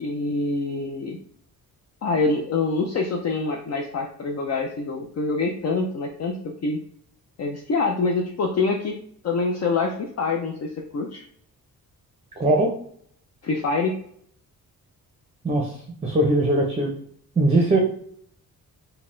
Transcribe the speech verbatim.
E aí eu não sei se eu tenho ma- mais saco pra jogar esse jogo, porque eu joguei tanto, mas tanto que eu fiquei é, viciado. Mas eu, tipo, eu tenho aqui também no celular Free Fire, não sei se você curte. Qual? Free Fire. Nossa, eu sou horrível em jogar tiro. Disso, eu-